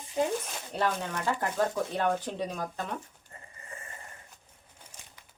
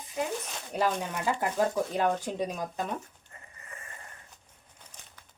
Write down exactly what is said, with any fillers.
Friends ఇలా ఉందన్నమాట. Cut work ఇలా వచ్చి ఉంటుంది మొత్తము.